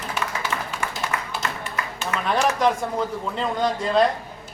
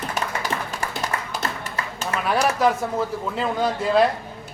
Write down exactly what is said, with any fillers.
நம்ம நகரத்தார் சமூகத்துக்கு ஒன்றே ஒன்று தான் தேவை.